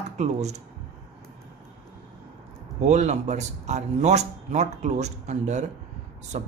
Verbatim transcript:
closed. Whole numbers are not not closed under sub